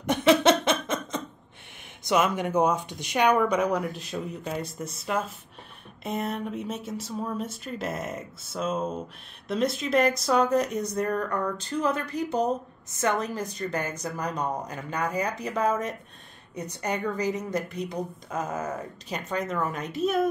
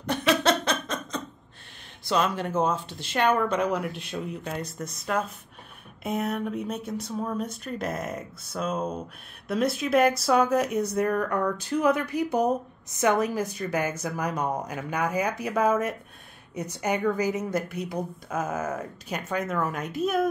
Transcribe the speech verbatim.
So I'm going to go off to the shower, but I wanted to show you guys this stuff. And I'll be making some more mystery bags. So the mystery bag saga is there are two other people selling mystery bags in my mall, and I'm not happy about it. It's aggravating that people uh, can't find their own ideas.